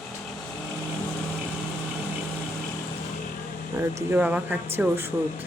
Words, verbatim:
আর ওদিকে বাবা খাচ্ছে ওষুধ।